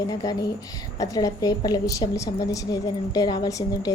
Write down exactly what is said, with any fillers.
అయినా కానీ అతల పేపర్ల విషయంలో సంబంధించిన ఏదైనా ఉంటే రావాల్సింది ఉంటే